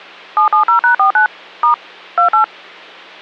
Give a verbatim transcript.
(no speech)